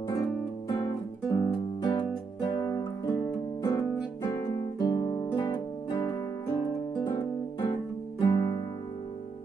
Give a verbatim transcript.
(no speech)